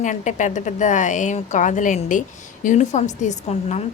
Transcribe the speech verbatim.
అంటే పెద్ద పెద్ద ఏం కాదులేండి, యూనిఫామ్స్ తీసుకుంటున్నాం.